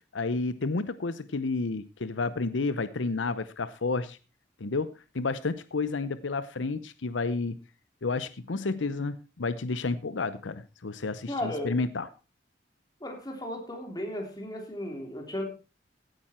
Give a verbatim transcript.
Aí tem muita coisa que ele, que ele vai aprender, vai treinar, vai ficar forte, entendeu? Tem bastante coisa ainda pela frente que vai, eu acho que com certeza vai te deixar empolgado, cara, se você assistir e Cara, experimentar. agora que você falou tão bem assim, assim, eu tinha